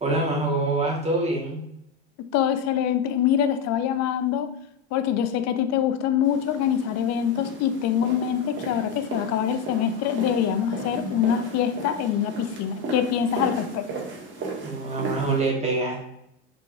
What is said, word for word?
Hola Majo, ¿cómo vas? ¿Todo bien? Todo excelente. Mira, te estaba llamando porque yo sé que a ti te gusta mucho organizar eventos y tengo en mente que ahora que se va a acabar el semestre deberíamos hacer una fiesta en una piscina. ¿Qué piensas al respecto? No, Majo, le pegaste.